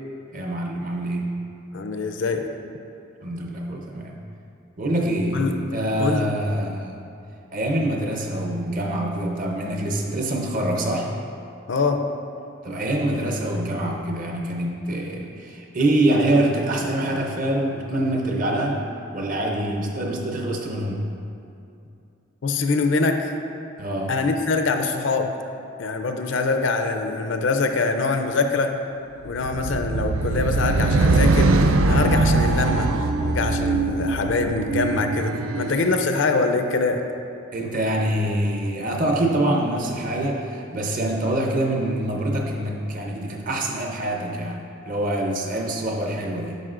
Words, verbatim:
يا معلم عامل ايه؟ عامل ايه ازاي؟ الحمد لله كله تمام. بقول لك ايه قول انت، قول. ايام المدرسه والجامعه وكده بتاع منك لسه انت لسه متخرج صح؟ اه. طب ايام المدرسه والجامعه وكده يعني كانت آه، ايه يعني هي كانت احسن ايام حياتك فاهم وتتمنى انك ترجع لها ولا عادي مست- مستني خلصت منهم؟ بص بيني وبينك، انا اه. نفسي ارجع للصحاب. يعني برضو مش عايز ارجع للمدرسه كنوع من المذاكره، ونوع مثلا لو الكليه مثلا ارجع عشان اذاكر. انا ارجع عشان اللمه، ارجع عشان الحبايب نتجمع كده. ما انت اكيد نفس الحاجه ولا ايه الكلام؟ انت يعني انا طبعا اكيد طبعا نفس الحاجه. بس يعني انت واضح كده من نبرتك انك يعني دي كانت احسن ايام حياتك يعني اللي هو ايام الصحبه الحلوه دي.